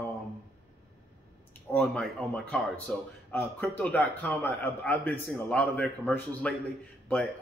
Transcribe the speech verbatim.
um, on my on my card. So uh, crypto dot com, I, I've, I've been seeing a lot of their commercials lately, but